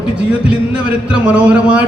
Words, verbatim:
ജീവിതത്തിൽ ഇന്ന് വരെ ഇത്ര മനോഹരമായിട്ട്